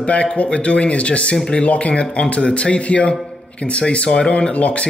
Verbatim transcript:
Back, what we're doing is just simply locking it onto the teeth here. You can see side on, it locks